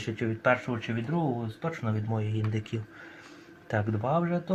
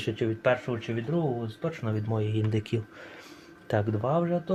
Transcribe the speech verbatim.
Чи від першого, чи від другого, точно від моїх індиків. Так, два вже то.